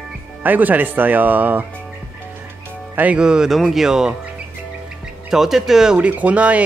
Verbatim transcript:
아이고 잘했어요. 아이고 너무 귀여워. 자 어쨌든 우리 고나의